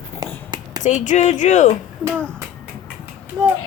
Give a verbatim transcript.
Say Juju. No. No.